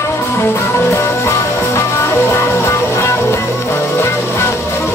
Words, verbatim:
(no speech)